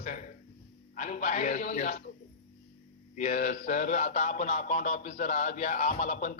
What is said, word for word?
Sir आणि बाहेर जेवण जास्त. येस सर, आता आपण अकाउंट ऑफिसर आहात, या आम्हाला पण